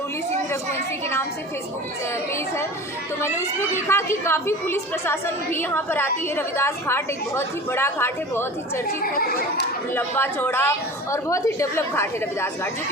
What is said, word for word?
Lovely Singh Raghuvanshi के नाम से फेसबुक पेज है, तो मैंने उसमें देखा कि काफ़ी पुलिस प्रशासन भी यहाँ पर आती है। रविदास घाट एक बहुत ही बड़ा घाट है, बहुत ही चर्चित है, बहुत लंबा चौड़ा और बहुत ही डेवलप घाट है रविदास घाट।